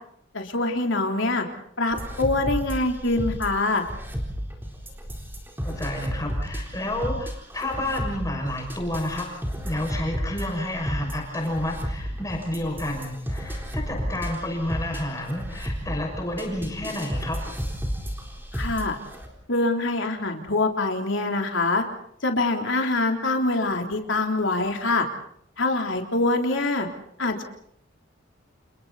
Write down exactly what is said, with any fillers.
จะช่วยให้น้องเนี่ยปรับตัวได้ง่ายขึ้นค่ะ เข้าใจเลยครับแล้วถ้าบ้านมีหมาหลายตัวนะครับแล้วใช้เครื่องให้อาหารอัตโนมัติแบบเดียวกันจะจัดการปริมาณอาหารแต่ละตัวได้ดีแค่ไหนครับค่ะเรื่องให้อาหารทั่วไปเนี่ยนะคะจะแบ่งอาหารตามเวลาที่ตั้งไว้ค่ะถ้าหลายตัวเนี่ยอาจจะ